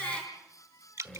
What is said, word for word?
(no speech)